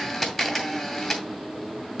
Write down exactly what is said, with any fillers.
(no speech)